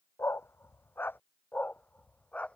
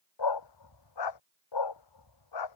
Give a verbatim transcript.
(no speech)